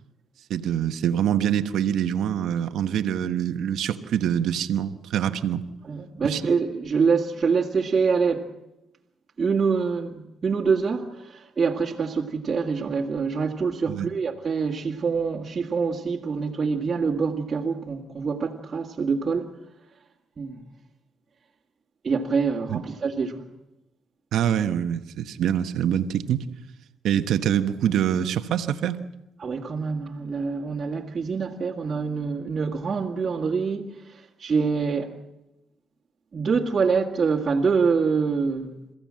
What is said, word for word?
C'est de, c'est vraiment bien nettoyer les joints, euh, enlever le, le- le surplus de, de ciment très rapidement. Ben, je, les- je le laisse, je le laisse sécher, allez, une, ou- une ou deux heures. Et après, je passe au cutter et j'enlève, euh, j'enlève tout le Ouais. surplus. Et après, chiffon, chiffon aussi pour nettoyer bien le bord du carreau, qu'on qu'on voit pas de traces de colle. Et après, euh, remplissage des joints. Ah ouais, ouais, ouais, c'est c'est bien là, c'est la bonne technique. Et t'a- t'avais beaucoup de surface à faire? Ah ouais, quand même, hein. Là, on a la cuisine à faire, on a une, une grande buanderie. J'ai deux toilettes, euh, enfin deux,